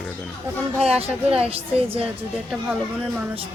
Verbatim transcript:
এখন ভাই আশা করে আসছে যে যদি একটা ভালো মনের মানুষ